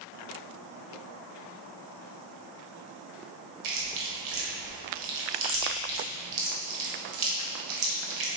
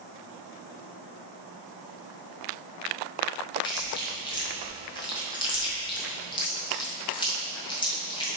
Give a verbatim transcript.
(no speech)